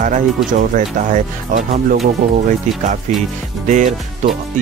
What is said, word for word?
ही कुछ और रहता है और हम लोगों को हो गई थी काफ़ी देर। तो